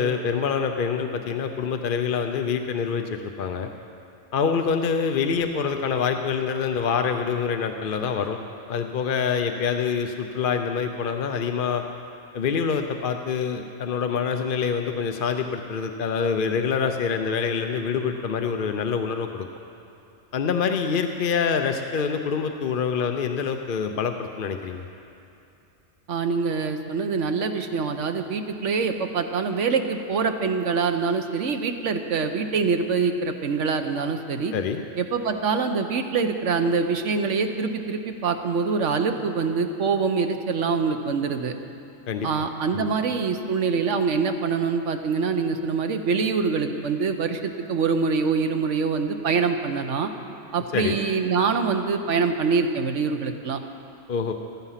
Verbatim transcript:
பெரும்பாலான பெண்கள் பார்த்தீங்கன்னா, குடும்ப தலைவிகளா வந்து வீட்ட நிர்வகிச்சுட்டு இருப்பாங்க. அவங்களுக்கு வந்து வெளிய போறதுக்கான வாய்ப்புகள்ங்கிறது இந்த வார விடுமுறை நாட்கள்ல தான் வரும். அது போக எப்பயாவது சுற்றுலா இந்த மாரி போனா தான் அதிகமா வெளி உலகத்த பார்த்து தன்னோட மனசு நிலைய வந்து கொஞ்சம் சாந்திப்படுத்துறதுக்கு, அதாவது ரெகுலரா செய்ற இந்த வேலைகள்லேருந்து விடுபட்ட மாரி ஒரு நல்ல உணர்வ குடுக்கும். அந்த மாரி இயற்கையா ரசிக்கிறது வந்து குடும்பத்து உறவுகள வந்து எந்த அளவுக்கு பலப்படுத்தும்னு நெனைக்கிறீங்க? ஆ நீங்க சொன்னது நல்ல விஷயம். அதாவது வீட்டுக்குள்ளேயே எப்ப பார்த்தாலும் வேலைக்கு போற பெண்களா இருந்தாலும் சரி, வீட்ல இருக்க வீட்டை நிர்வகிக்கிற பெண்களா இருந்தாலும் சரி, சரி. எப்ப பார்த்தாலும் அந்த வீட்ல இருக்கிற அந்த விஷயங்களையே திருப்பி திருப்பி பார்க்கும்போது ஒரு அலுப்பு வந்து கோவம், எரிச்சல்லாம் அவங்களுக்கு வந்துருது. ஆ கண்டிப்பா. அந்த ம். மாரி சூழ்நிலையில அவங்க என்ன பண்ணணும்னு பார்த்தீங்கன்னா, நீங்க சொன்ன மாரி வெளியூர்களுக்கு வந்து வருஷத்துக்கு ஒரு முறையோ, இரு முறையோ வந்து பயணம் பண்ணலாம். அப்படி சரி. நானும் வந்து பயணம் பண்ணியிருக்கேன் வெளியூர்களுக்குலாம். ஓஹோ!